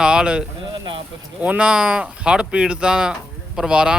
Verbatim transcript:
ਨਾਲ ਉਹਨਾਂ ਹੜ੍ਹ ਪੀੜਤਾਂ ਪਰਿਵਾਰਾਂ